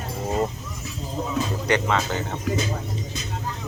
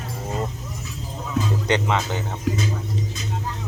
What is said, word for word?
โอ้ตื่นเต้นมากเลยนะครับ